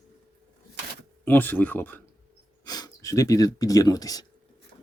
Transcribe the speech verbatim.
Ось вихлоп. Сюди під'єднуватись.